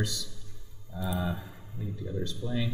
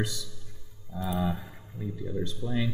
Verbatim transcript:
Uh, leave the others blank.